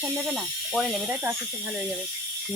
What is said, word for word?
নেবে না পরে নেবে, তাই তো আস্তে আস্তে ভালো হয়ে যাবে।